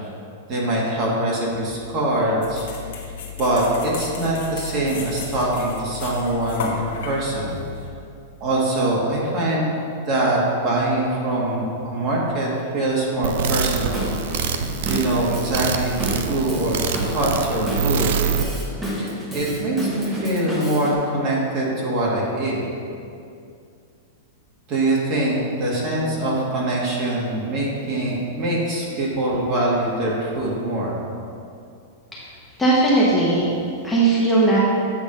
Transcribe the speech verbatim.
They might have recipes cards, but it's not the same as talking to someone in person. Also, I find that buying from a market feels more personal. You know exactly who or what you're food. It makes me feel more connected to what I eat. Do you think the sense of connection making makes people value their food more? Definitely. I feel that